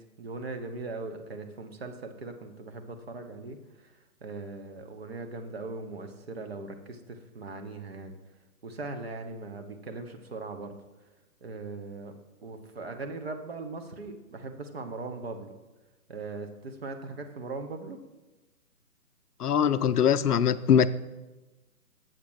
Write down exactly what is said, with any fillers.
دي أغنية جميلة أوي، كانت في مسلسل كده كنت بحب أتفرج عليه. آه، أغنية جامدة أوي ومؤثرة لو ركزت في معانيها يعني، وسهلة يعني ما بيتكلمش بسرعة برضه. آه، وفي أغاني الراب بقى المصري بحب أسمع مروان بابلو. آه، تسمع أنت حاجات لمروان بابلو؟ اه، انا كنت بسمع ما, ما